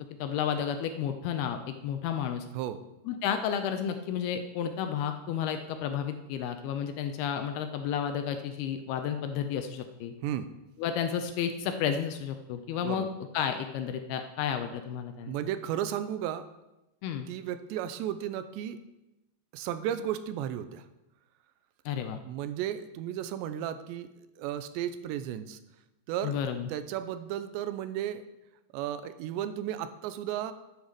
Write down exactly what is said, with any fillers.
की तबला वादकातलं एक मोठं नाव, एक मोठा माणूस. हो. मग त्या कलाकाराचा नक्की म्हणजे कोणता भाग तुम्हाला इतका प्रभावित केला किंवा म्हणजे त्यांच्या म्हणतात ना तबला वादकाची जी वादन पद्धती असू शकते हं. किंवा त्यांचा स्टेजचा प्रेझेन्स असू शकतो किंवा मग बरोबर. काय एकंदरीत त्या काय आवडलं तुम्हाला त्यांचं? म्हणजे खरं सांगू का? हं. ती व्यक्ती अशी होती ना, की सगळ्याच गोष्टी भारी होत्या. अरे वाह! म्हणजे तुम्ही जसं म्हणलात, की अ, स्टेज प्रेझेन्स तर बरोबर. त्याच्याबद्दल तर म्हणजे अ, इव्हन तुम्ही आत्तासुद्धा